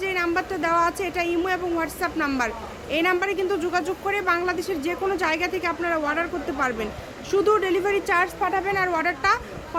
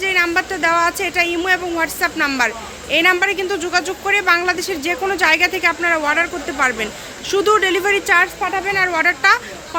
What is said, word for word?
যে নাম্বারটা দেওয়া আছে এটা ইমো এবং হোয়াটসঅ্যাপ নাম্বার। এই নাম্বারে কিন্তু যোগাযোগ করে বাংলাদেশের যে কোনো জায়গা থেকে আপনারা অর্ডার করতে পারবেন। শুধু ডেলিভারি চার্জ পাঠাবেন আর অর্ডারটা